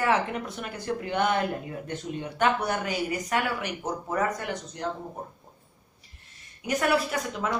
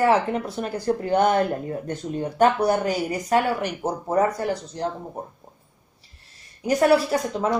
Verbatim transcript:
que una persona que ha sido privada de, la, de su libertad pueda regresar o reincorporarse a la sociedad como corresponde. En esa lógica se tomaron